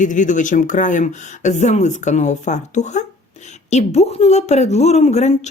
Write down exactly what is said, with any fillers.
відвідувачем краєм замисканого фартуха і бухнула перед Лором Гранча.